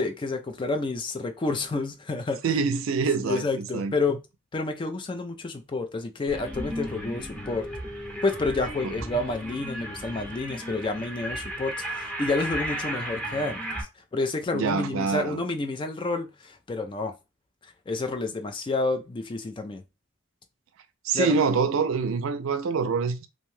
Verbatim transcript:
que se acoplara a mis recursos. Sí, sí, exacto, Exacto, exacto. pero, pero me quedó gustando mucho support, así que actualmente juego support. Pues, pero ya juego, he jugado más líneas, me gustan más líneas, pero ya maineo supports y ya los juego mucho mejor que antes. Porque es que, claro, uno Ya, minimiza, uno claro. minimiza el rol, pero no, ese rol es demasiado difícil también. Sí, Claro, no, todo, todo, igual, igual todos los roles.